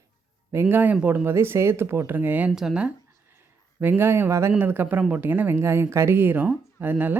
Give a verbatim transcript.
வெங்காயம் போடும்போதே சேர்த்து போட்டுருங்க. ஏன்னு சொன்னால் வெங்காயம் வதங்கினதுக்கப்புறம் போட்டிங்கன்னா வெங்காயம் கருகிரும். அதனால்